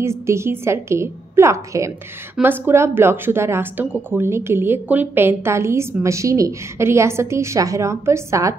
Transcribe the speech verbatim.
ही सड़कें ब्लॉक है। मज़कूरा ब्लॉकशुदा रास्तों को खोलने के लिए कुल पैंतालीस मशीनें रियासती शाहराहों पर सात